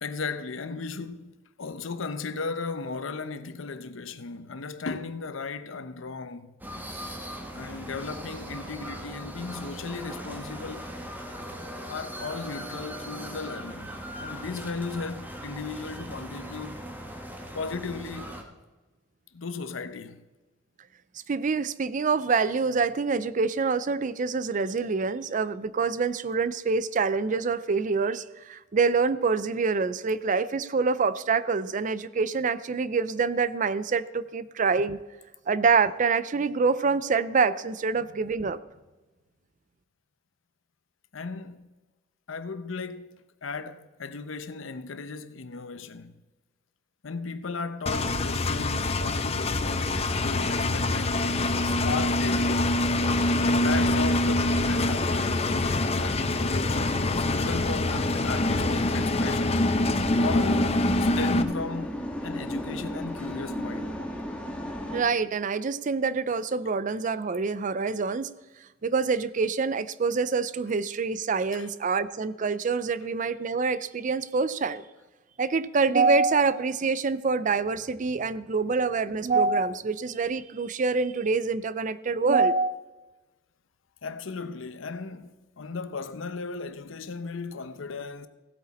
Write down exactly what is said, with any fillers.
Exactly, and we should also consider uh, moral and ethical education, understanding the right and wrong, and developing integrity and being socially responsible are all neutral through the learning. And these values help individual to contribute positively to society. Speaking, speaking of values, I think education also teaches us resilience uh, because when students face challenges or failures, they learn perseverance. Like life is full of obstacles, and education actually gives them that mindset to keep trying, adapt, and actually grow from setbacks instead of giving up. And I would like add education encourages innovation. When people are taught to question and spark creativity, platform for business, social work, and artistic expression all stem from an education and curious mind. Right, and I just think that it also broadens our hori- horizons because education exposes us to history, science, arts, and cultures that we might never experience firsthand. Like it cultivates our appreciation for diversity and global awareness programs, which is very crucial in today's interconnected world. Absolutely. And on the personal level, education builds confidence,